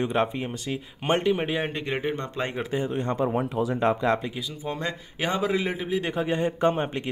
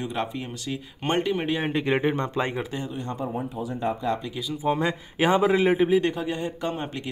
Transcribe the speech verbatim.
Geography, MSc multimedia integrated में apply करते हैं तो यहाँ पर वन थाउजेंड आपका एप्लीकेशन फॉर्म है। यहाँ पर रिलेटिवली देखा गया है कम एप्लीकेशन